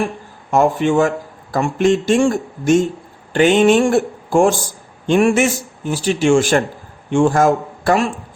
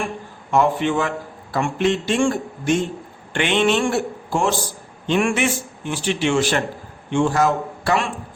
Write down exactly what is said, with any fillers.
of your completing the training course in this institution. You have come